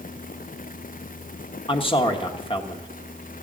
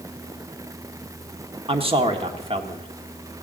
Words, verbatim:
I'm sorry, Doctor Feldman.